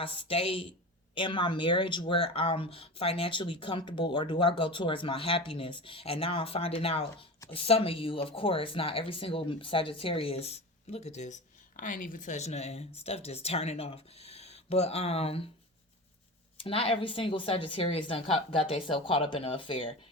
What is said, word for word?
I stay in my marriage where I'm financially comfortable, or do I go towards my happiness? And now I'm finding out, some of you, of course, not every single Sagittarius. Look at this. I ain't even touched nothing. Stuff just turning off. But um, not every single Sagittarius done got themselves caught up in an affair.